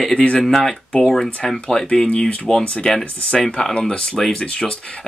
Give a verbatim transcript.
It is a Nike boring template being used once again. It's the same pattern on the sleeves, it's just